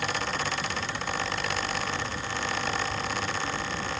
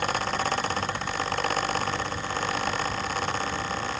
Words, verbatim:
(no speech)